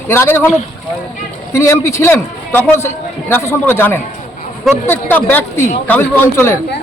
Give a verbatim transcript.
এর আগে যখন তিনি এমপি ছিলেন তখন রাস্তা সম্পর্কে জানেন। প্রত্যেকটা ব্যক্তি কাবিলপুর অঞ্চলের